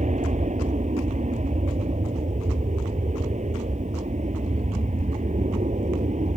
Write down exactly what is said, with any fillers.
(no speech)